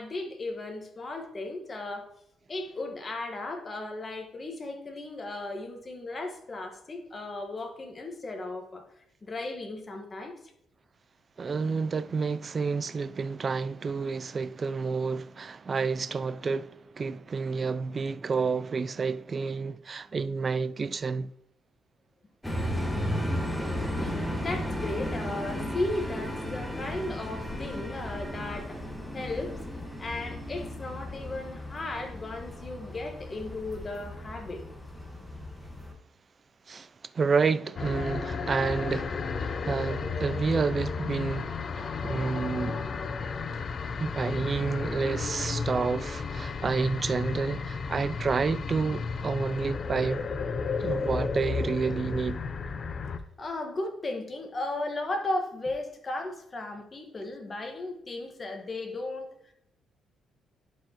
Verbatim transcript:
did even small things, uh, it would add up, uh, like recycling, uh, using less plastic, uh, walking instead of uh, driving sometimes. Uh, that makes sense. We've been trying to recycle more. I started keeping a big of recycling in my kitchen. That's great. Uh, see, that's the kind of thing uh, that helps, and it's not even hard once you get into the habit. Right, mm, and uh, we always been mm, buying less stuff uh, in general. I try to only buy what I really need. Uh, good thinking. A lot of waste comes from people buying things uh, they don't